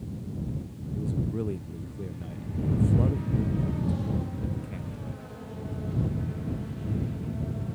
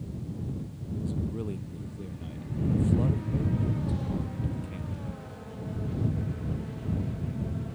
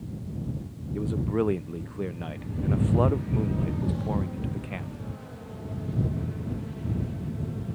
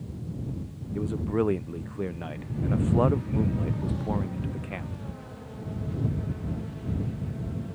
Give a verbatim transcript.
It was a brilliantly clear night, and a flood of moonlight was pouring into the camp.